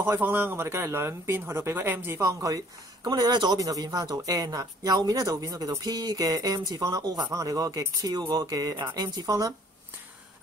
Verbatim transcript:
開方啦，咁我哋梗係兩邊去到俾個 m 次方佢。咁我哋咧左邊就變翻做 n 啦，右面咧就變咗叫做 p 嘅 m 次方啦 ，over 翻我哋嗰個嘅 q 嗰個嘅誒 m 次方啦。